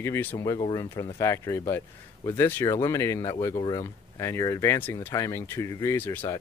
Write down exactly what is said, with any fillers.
give you some wiggle room from the factory, but with this you're eliminating that wiggle room and you're advancing the timing two degrees or such.